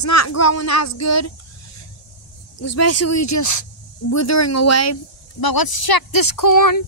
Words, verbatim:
It's not growing as good. It's basically just withering away. But let's check this corn.